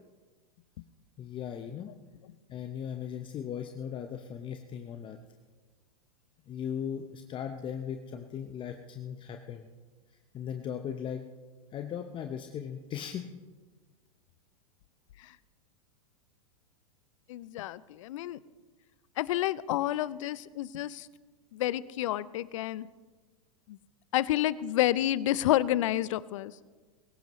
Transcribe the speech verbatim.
Yeah, you know, and your emergency voice note are the funniest thing on earth. You start them with something life changing happened, and then drop it like, I dropped my biscuit in tea. Exactly. I mean, I feel like all of this is just very chaotic and I feel like very disorganized of us.